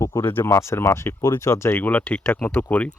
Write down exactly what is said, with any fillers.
পুকুরে যে মাছের মাসিক পরিচর্যা এগুলো ঠিকঠাক মতো করি।